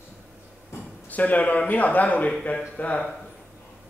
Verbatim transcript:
selle üle olen mina tänulik, et